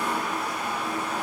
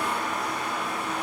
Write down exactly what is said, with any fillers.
(no speech)